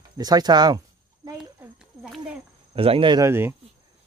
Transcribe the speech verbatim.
Để sách sao? Đây, ở rãnh đây. Ở rãnh đây thôi gì?